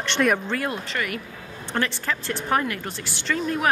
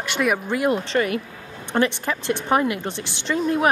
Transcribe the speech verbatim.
Actually a real tree, and it's kept its pine needles extremely well.